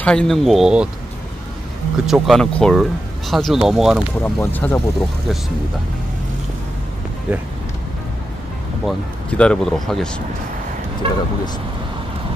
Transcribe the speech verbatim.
차 있는 곳 그쪽 가는 콜, 파주 넘어가는 콜 한번 찾아보도록 하겠습니다. 예, 한번 기다려 보도록 하겠습니다. 기다려 보겠습니다.